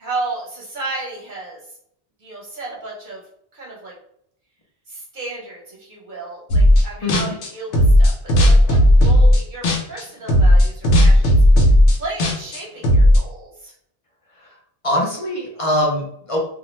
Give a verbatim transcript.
how society has, you know, set a bunch of kind of like standards, if you will, like on how to deal with stuff. But like molding your personal values or passions play in shaping your goals. Honestly, um, oh